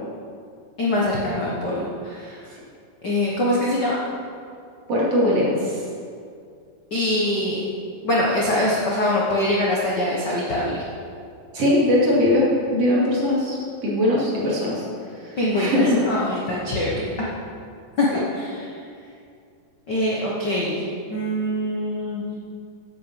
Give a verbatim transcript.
y más cercano al polo. Eh, ¿cómo es que se llama? Y bueno, esa es, o sea, uno puede llegar hasta allá, es habitable. Sí, de hecho vive, viven personas, pingüinos y personas. Pingüinos, ay, tan chévere. Eh, ok. Mm,